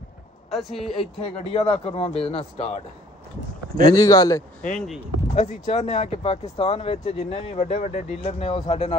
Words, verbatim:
ਅਸੀਂ ਇੱਥੇ ਗੱਡੀਆਂ ਦਾ ਕਰਵਾ ਬਿਜ਼ਨਸ ਸਟਾਰਟ ਇੰਜੀ ਗੱਲ ਹੈ। ਇੰਜੀ ਅਸੀਂ ਚਾਹੁੰਦੇ ਹਾਂ ਕਿ ਪਾਕਿਸਤਾਨ ਵਿੱਚ ਜਿੰਨੇ ਵੀ ਵੱਡੇ ਵੱਡੇ ਡੀਲਰ ਨੇ ਉਹ ਸਾਡੇ ਨਾਲ